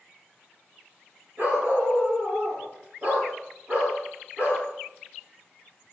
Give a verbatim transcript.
(no speech)